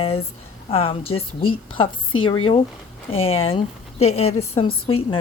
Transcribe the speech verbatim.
as um, just wheat puff cereal, and they added some sweetener